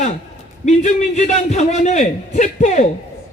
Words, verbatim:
민중민주당 당원을 체포,